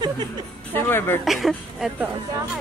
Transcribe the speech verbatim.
Sino may birthday? Ito.